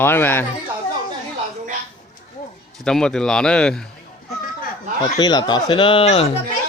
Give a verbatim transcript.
nói mà chỉ tao một từ lọ nữa học phí là tỏ xí đó